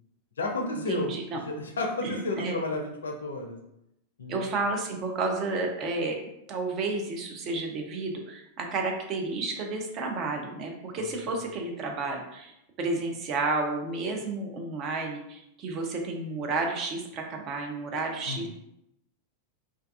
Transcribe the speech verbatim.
Já aconteceu, Entendi, não. já já aconteceu de É. trabalhar vinte e quatro horas. Eu E falo assim por causa, eh, talvez isso seja devido à característica desse trabalho, né, porque se Uhum. fosse aquele trabalho presencial ou mesmo online, que você tem um horário X para acabar e um horário X Uhum.